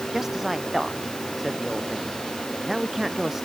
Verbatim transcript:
Just as I thought, said the old man. Now we can't go a